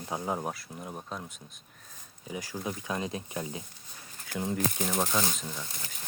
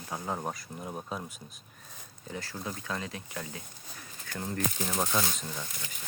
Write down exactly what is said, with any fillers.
Mantarlar var. Şunlara bakar mısınız? Hele şurada bir tane denk geldi. Şunun büyüklüğüne bakar mısınız arkadaşlar?